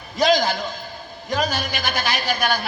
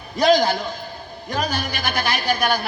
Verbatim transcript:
येळ झालो येळ झालं का आता काय करताना